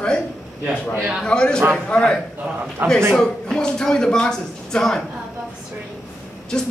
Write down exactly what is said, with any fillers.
right? Yeah, right. Yeah. Oh, it is right. All right. Okay, so who wants to tell me the boxes? It's on. Uh, box three.